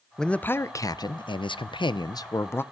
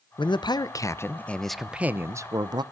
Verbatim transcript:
When the pirate captain and his companions were brought